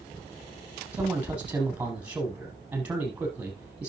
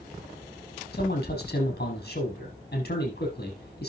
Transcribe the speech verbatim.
Someone touched him upon the shoulder, and turning quickly, he